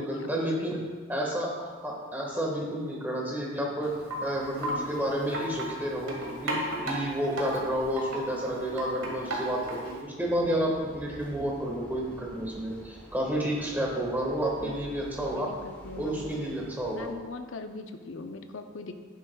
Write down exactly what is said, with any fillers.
गंदा, लेकिन ऐसा हाँ, ऐसा बिल्कुल नहीं करना चाहिए कि आप अ, मतलब उसके बारे में ही सोचते रहो कि कि वो क्या कर रहा होगा, उसको कैसा लगेगा अगर मैं उससे बात करूँ। उसके बाद यार आप कंप्लीटली मूव ऑन कर लो, कोई दिक्कत नहीं उसमें। काफ़ी ठीक स्टेप होगा वो, आपके लिए भी अच्छा होगा और उसके लिए भी अच्छा होगा। मैं मूव ऑन कर भी चुकी हूँ, मेरे को अब कोई दिक